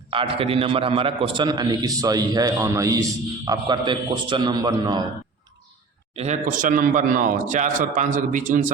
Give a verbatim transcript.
आठ के D number हमारा क्वेश्चन यानी कि सही है उन्नीस। अब करते हैं क्वेश्चन नंबर नौ। यह है क्वेश्चन नंबर नौ। चार सौ और पाँच सौ के बीच उन